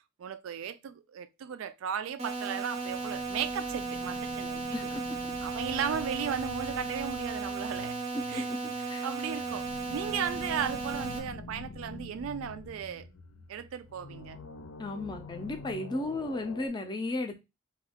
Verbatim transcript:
உனக்கு ஏத்து எடுத்துக்கிற ட்ராலியே பத்தலன்னா அப்ப எவ்வளோ மேக்கப் செட்டு மஞ்சள் அவன் இல்லாம வெளிய வந்து மூஞ்ச காட்டவே முடியாது நம்மளால. அப்படி இருக்கும். நீங்க வந்து அது போல வந்து அந்த பயணத்துல வந்து என்னென்ன வந்து எடுத்துட்டு போவீங்க? ஆமா. கண்டிப்பா. இதுவும் வந்து நெறைய எடுத்